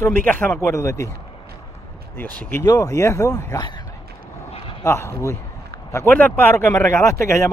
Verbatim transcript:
entro en mi casa me acuerdo de ti. Digo, chiquillo, ¿y eso? Ah, uy. ¿Te acuerdas el pájaro que me regalaste que se llama